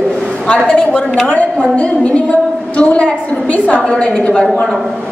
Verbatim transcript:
அடுத்தது ஒரு நாளைக்கு வந்து மினிமம் டூ லேக்ஸ் ருபீஸ் அவங்களோட இன்னைக்கு வருமானம்.